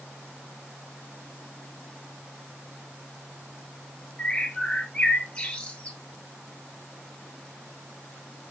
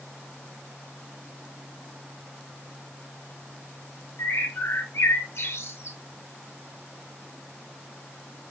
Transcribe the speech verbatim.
(no speech)